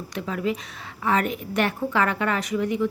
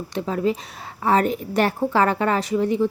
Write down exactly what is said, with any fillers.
করতে পারবে। আর দেখো কারা কারা আশীর্বাদই